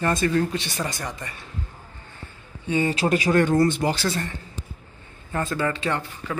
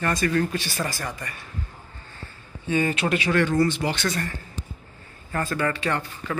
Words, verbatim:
यहाँ से व्यू कुछ इस तरह से आता है। ये छोटे छोटे रूम्स बॉक्सेस हैं, यहाँ से बैठ के आप कमेंट